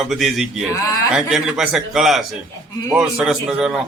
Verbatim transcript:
બધી જગ્યાએ, કારણ કે એમની પાસે કળા છે. બહુ સરસ મજાનો